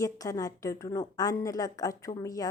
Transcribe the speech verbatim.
የተናደዱ ነው። አንለቃቸውም እያሉ